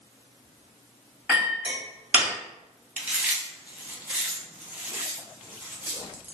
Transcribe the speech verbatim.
(no speech)